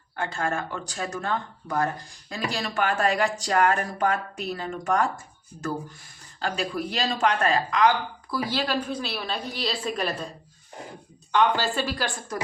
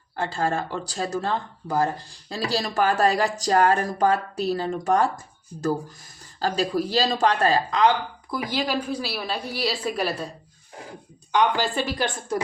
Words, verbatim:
अठारह और छः दुना बारह, यानी कि अनुपात आएगा चार अनुपात तीन अनुपात दो। अब देखो ये अनुपात आया, आपको ये कंफ्यूज नहीं होना कि ये ऐसे गलत है, आप वैसे भी कर सकते हो।